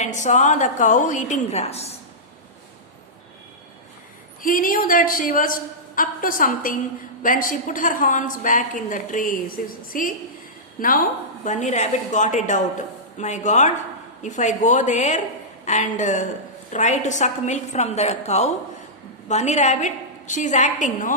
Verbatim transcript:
and saw the cow eating grass. He knew that she was up to something when she put her horns back in the trees. See, now Bunny Rabbit got a doubt. My God, if I go there and uh, try to suck milk from the cow, Bunny Rabbit, she is acting, no?